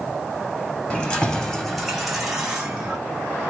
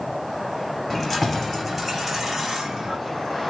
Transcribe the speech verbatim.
(no speech)